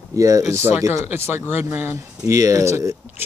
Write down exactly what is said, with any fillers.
Yeah, it's, it's like, like a, it's like Red Man. Yeah. It's a